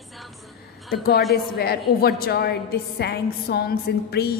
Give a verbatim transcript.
The goddess were overjoyed. They sang songs in praise.